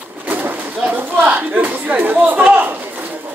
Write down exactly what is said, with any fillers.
Да, давай! Стоп!